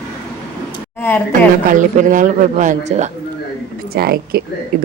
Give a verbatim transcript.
പള്ളിപ്പെരുന്നാളിൽ പോയപ്പോൾ വാങ്ങിച്ചതാ ചായക്ക് ഇത്.